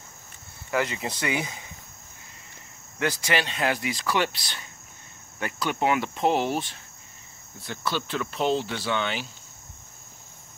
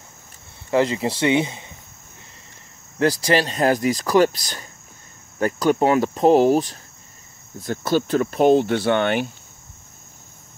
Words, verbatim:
As you can see, this tent has these clips that clip on the poles. It's a clip to the pole design.